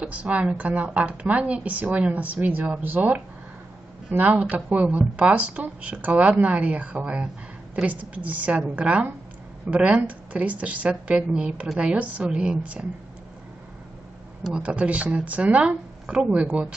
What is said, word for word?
С вами канал Art-Mania, и сегодня у нас видеообзор на вот такую вот пасту шоколадно-ореховая, триста пятьдесят грамм, бренд триста шестьдесят пять дней, продается в ленте. Вот, отличная цена, круглый год.